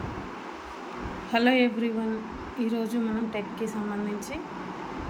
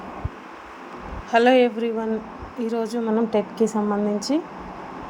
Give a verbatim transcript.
hello everyone, ఈరోజు మనం టెట్కి సంబంధించి